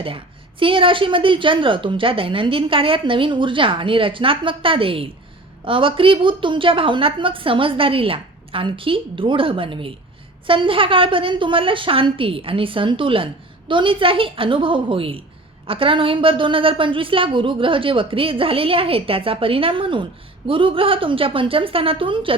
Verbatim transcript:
द्या. सिंह राशीमधील चंद्र तुमच्या दैनंदिन कार्यात नवीन ऊर्जा आणि रचनात्मकता देईल. वक्रीभूत तुमच्या भावनात्मक समजदारीला आणखी दृढ बनवेल. संध्याकाळपर्यंत तुम्हाला शांती आणि संतुलन दोन्हीचाही अनुभव होईल. अकरा नोव्हेंबर दोन हजार पंचवीसला गुरुग्रह जे वक्री झालेले आहेत त्याचा परिणाम म्हणून गुरुग्रह तुमच्या पंचम स्थानातून